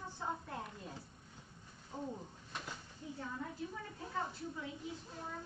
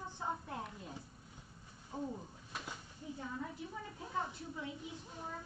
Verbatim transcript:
saw that is. Oh, hey Donna, do you want to pick out two blankies for him?